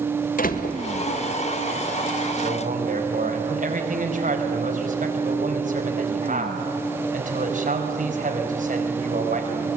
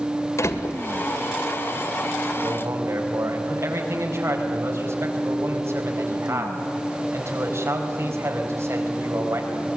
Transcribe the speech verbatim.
Everything in charge of was respecting the woman's certificate. Ah, and to a shall please heaven to send you to a wife.